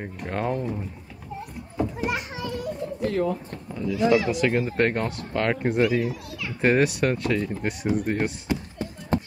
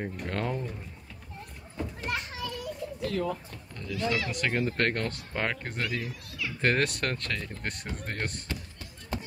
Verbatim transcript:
Legal. A gente tá conseguindo pegar uns parques aí interessantes aí desses dias.